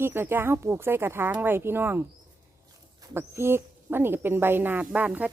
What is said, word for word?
พริกละจ้าเขาปลูกใส่กระถางไว้พี่น้องบักพริกมันนี่ก็เป็นใบนาดบ้านค่ะ